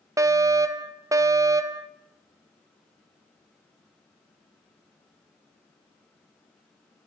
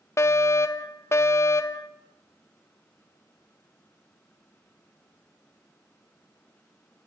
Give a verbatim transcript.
(no speech)